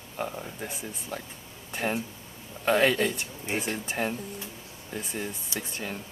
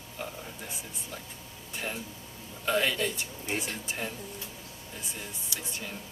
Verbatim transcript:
Uh, this is like ten, uh, eight, eight. This is ten. This is sixteen.